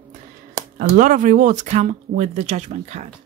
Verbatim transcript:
A lot of rewards come with the Judgment card.